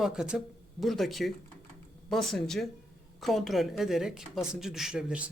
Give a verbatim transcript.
akıtıp buradaki basıncı kontrol ederek basıncı düşürebilirsiniz.